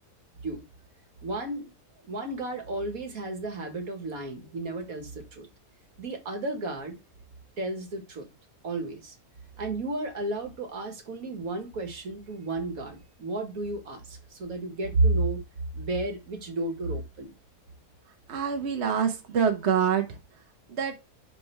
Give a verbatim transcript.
You. One one guard always has the habit of lying. He never tells the truth. The other guard tells the truth always. And you are allowed to ask only one question to one guard. What do you ask? So that you get to know where which door to open. I will ask the guard that